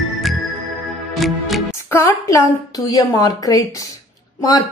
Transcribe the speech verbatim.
Scotland தூய Margaret